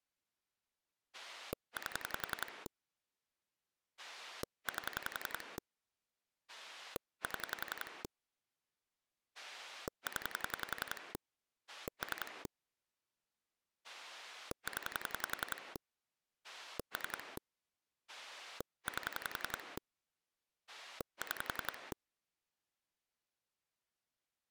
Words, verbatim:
(no speech)